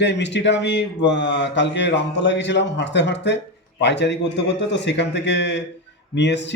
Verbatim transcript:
এই মিষ্টিটা আমি কালকে রামতলা গেছিলাম হাঁটতে হাঁটতে পাইচারি করতে করতে, তো সেখান থেকে নিয়ে এসেছি।